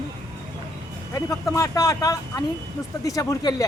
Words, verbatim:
त्यांनी फक्त टाळाटाळ आणि नुसतं दिशाभूल केली आहे.